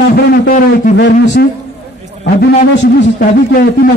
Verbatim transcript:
χρόνο τώρα η κυβέρνηση, αντί να δώσει λύση στα δίκαια αιτήματα